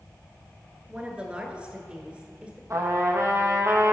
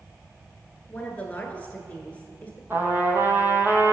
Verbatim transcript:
One of the largest cities is